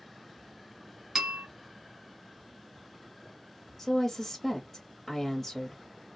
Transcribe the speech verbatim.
"So I suspect," I answered.